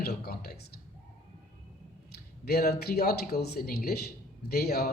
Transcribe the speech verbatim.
context. There are three articles in English. They are